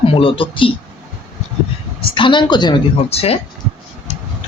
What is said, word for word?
মূলত কি? স্থানাঙ্ক জ্যামিতি হচ্ছে